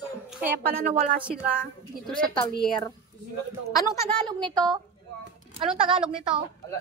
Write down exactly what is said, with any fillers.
Kaya pala nawala sila dito sa talyer. Anong Tagalog nito? Anong Tagalog nito?